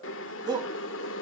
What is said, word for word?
Bu